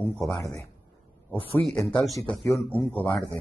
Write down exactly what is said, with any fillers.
un cobarde, o fui en tal situación un cobarde.